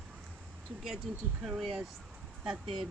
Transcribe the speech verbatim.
to get into careers that they